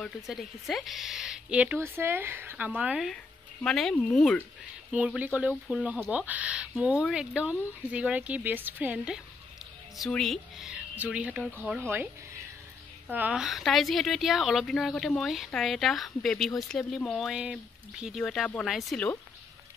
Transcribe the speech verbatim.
ঘৰটো যে দেখিছে এইটো আছে আমাৰ মানে মোৰ মোৰ বুলি ক'লেও ভুল নহ'ব মোৰ একদম যিগৰাকী বেষ্ট ফ্ৰেণ্ড জুৰি জুৰিহাটৰ ঘৰ হয় তাই যেহেতু এতিয়া অলপ দিনৰ আগতে মই তাই এটা বেবী হৈছিলে বুলি মই ভিডিঅ' এটা বনাইছিলোঁ